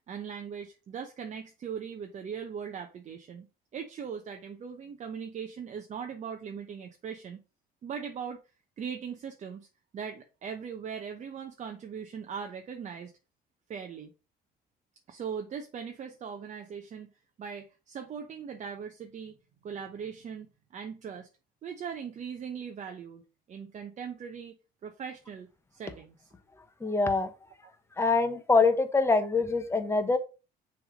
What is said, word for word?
and language thus connects theory with a real world application. It shows that improving communication is not about limiting expression, but about creating systems that every where everyone's contribution are recognized fairly. So this benefits the organization by supporting the diversity, collaboration, and trust, which are increasingly valued in contemporary professional settings. Yeah, and political language is another